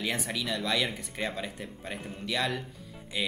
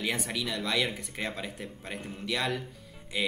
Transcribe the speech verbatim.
Allianz Arena del Bayern que se crea para este, para este mundial. Eh,